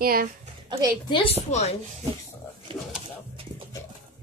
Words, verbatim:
Yeah. Okay, this one.